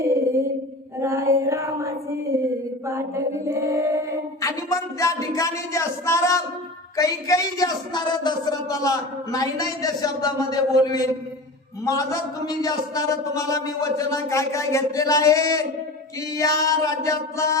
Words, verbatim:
राय रामाची पाठविले. आणि मग त्या ठिकाणी जे असणारा काही काही जे असणारा दशरथाला नाही नाही त्या शब्दामध्ये बोलवीन. माझं तुम्ही जे असणारं तुम्हाला मी वचन काय काय घेतलेलं आहे की या राज्यातला